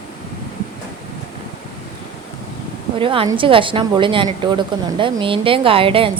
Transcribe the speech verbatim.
ഒരു അഞ്ച് കഷ്ണം പുളി ഞാൻ ഇട്ട് കൊടുക്കുന്നുണ്ട്. മീൻ്റെയും കായുടെയും